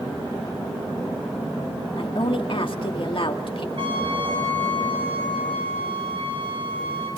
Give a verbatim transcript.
I only ask to be allowed to